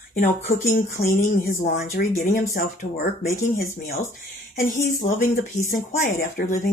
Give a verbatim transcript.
you know, cooking, cleaning his laundry, getting himself to work, making his meals, and he's loving the peace and quiet after living